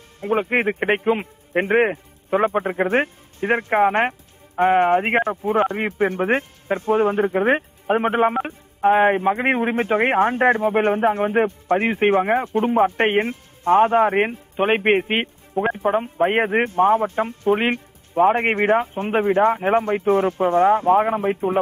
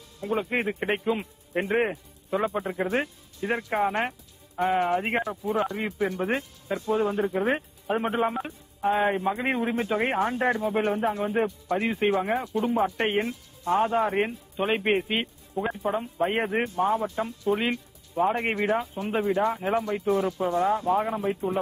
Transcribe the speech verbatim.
உங்களுக்கு இது கிடைக்கும் என்று சொல்லப்பட்டிருக்கிறது. இதற்கான அதிகாரப்பூர்வ அறிவிப்பு என்பது தற்போது வந்திருக்கிறது. அது மட்டும் இல்லாமல் மகளிர் உரிமை தொகை ஆண்ட்ராய்டு மொபைல் வந்து அங்க வந்து பதிவு செய்வாங்க. குடும்ப அட்டை எண், ஆதார் எண், தொலைபேசி, புகைப்படம், வயது, மாவட்டம், தொழில், வாடகை வீடா, சொந்த வீடா, நிலம் வைத்து வருப்பவரா, வாகனம் வைத்து உள்ள